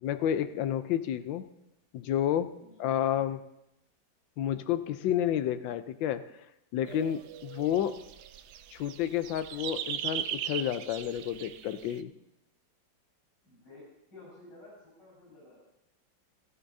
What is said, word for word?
मैं कोई एक अनोखी चीज हूँ जो आ, मुझको किसी ने नहीं देखा है, ठीक है, लेकिन वो छूते के साथ वो इंसान उछल जाता है मेरे को देख करके ही। देख के उसी जगह छूकर उछल जाता है।